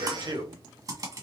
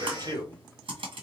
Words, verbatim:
too.